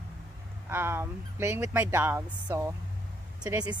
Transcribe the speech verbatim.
um, playing with my dogs. So today's is